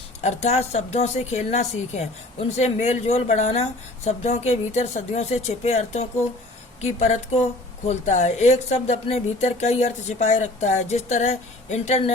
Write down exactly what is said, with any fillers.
अर्थात शब्दों से खेलना सीखें, उनसे मेल जोल बढ़ाना शब्दों के भीतर सदियों से छिपे अर्थों को की परत को खोलता है। एक शब्द अपने भीतर कई अर्थ छिपाए रखता है। जिस तरह इंटरनेट